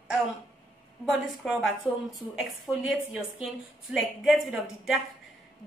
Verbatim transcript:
um body scrub at home to exfoliate your skin, to like get rid of the dark